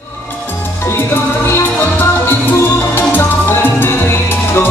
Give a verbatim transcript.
(no speech)